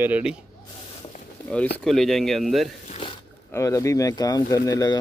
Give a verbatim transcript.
Ready और इसको ले जाएंगे अंदर। और अभी मैं काम करने लगा।